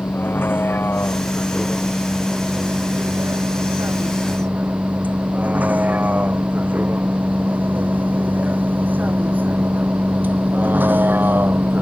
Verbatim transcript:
(no speech)